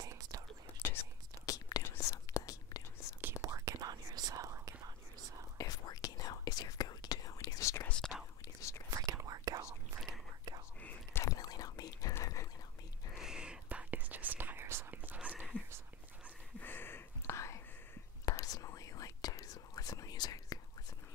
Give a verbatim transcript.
It's totally okay. Just keep doing something. Keep working on yourself. If working out is your go-to when you're stressed out, freaking work out. Definitely not me. That is just tiresome. I personally like to listen to music.